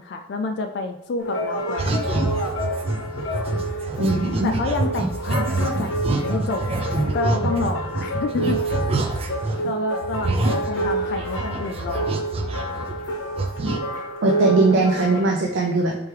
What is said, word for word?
ค่ะแล้วมันจะไปสู้กับเราแต่เขายังแต่งภาพไม่จบก็ต้องรอก็ระหว่างนี้คงทำไข่มุกกันอื่นรอเออแต่ดินแดนไข่มุกมหัศจรรย์คือแบบ